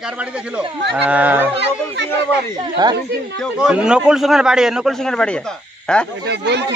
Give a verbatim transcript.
নকুল সিংহের বাড়ি নকুল সিংহের বাড়ি হ্যাঁ